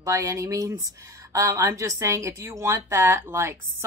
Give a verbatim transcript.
by any means. Um, I'm just saying if you want that like